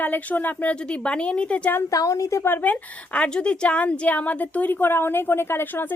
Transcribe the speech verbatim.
collection আপনারা যদি বানিয়ে নিতে চান তাও নিতে পারবেন, আর যদি চান যে আমাদের তৈরি করা অনেক অনেক কালেকশন আছে